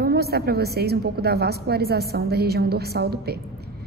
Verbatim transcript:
Vou mostrar para vocês um pouco da vascularização da região dorsal do pé.